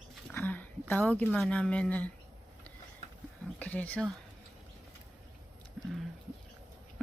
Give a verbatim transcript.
아, 나오기만 하면은 그래서 음,